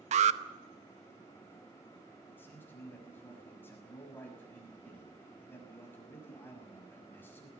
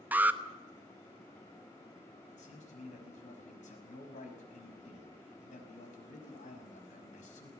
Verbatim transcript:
seems to me that the government has no right to intervene. They have the right to rule the island and they should.